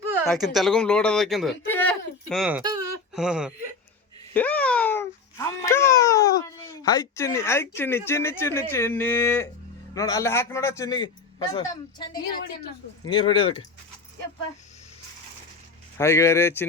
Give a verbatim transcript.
ಆಕಿನ ತೆಲುಗು ಲೋಡ್ ಅದ ಆಕಿಂದ ಹಾಯ್ ಚಿನ್ನಿ ಹಾಯ್ ಚಿನ್ನಿ ಚಿನ್ನಿ ಚಿನ್ನಿ ಚಿನ್ನಿ ನೋಡ ಅಲ್ಲಿ ಹಾಕಿ ನೋಡ ಚಿನ್ನಿಗೆ ನೀರ್ ಹೊಡಿಯೋದಕ್ಕೆ ಹಾಯ್ ಗೆಳೆಯರೇ.